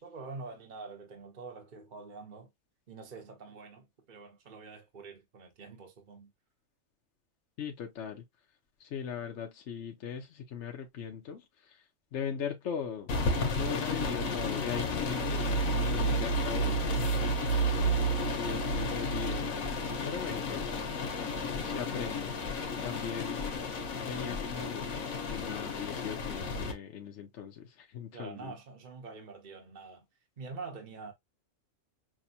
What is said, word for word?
Yo por ahora no vendí nada de lo que tengo, todo lo estoy holdeando y no sé si está tan bueno, pero bueno, yo lo voy a descubrir con el tiempo, supongo. Sí, total. Sí, la verdad, sí, de eso sí que me arrepiento. De vender todo. No hubiera vendido todo. De ahí que no vender todo. Hubiese perdido. Pero bueno, pues se aprende. También tenía como una dieciocho en, en ese entonces. Claro, no, Entonces, yo, yo nunca había invertido en nada. Mi hermano tenía